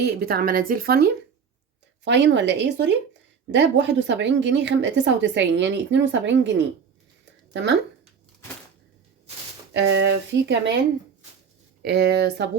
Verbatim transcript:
بتاع مناديل فاني فاين ولا ايه سوري، ده بواحد وسبعين جنيه خم... تسعة وتسعين يعني اتنين وسبعين جنيه. تمام. آه في كمان آه صابون